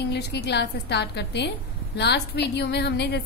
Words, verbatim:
English की class start करते हैं। लास्ट वीडियो में हमने जैसे